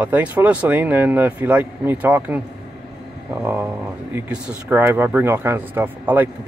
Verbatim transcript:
Thanks for listening, and if you like me talking, uh, you can subscribe. I bring all kinds of stuff. I like